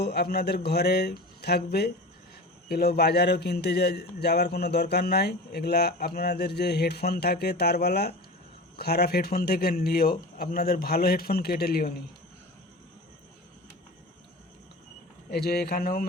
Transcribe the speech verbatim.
আপনাদের ঘরে থাকবে, এগুলো বাজারেও কিনতে যাওয়ার কোনো দরকার নাই। এগুলা আপনাদের যে হেডফোন থাকে তারওয়ালা খারাপ হেডফোন থেকে নিও, আপনাদের ভালো হেডফোন কেটে নিও নি। এই যে এখানেও